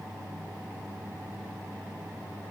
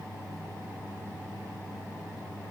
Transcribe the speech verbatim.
(no speech)